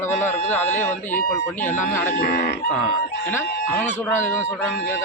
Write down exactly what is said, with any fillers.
லெவலாக இருக்குது, அதிலே வந்து ஈக்குவல் பண்ணி எல்லாமே அடக்கி விடுறாங்க. ஏன்னா அவங்க சொல்கிறாங்க இவங்க சொல்கிறாங்கன்னு கேட்க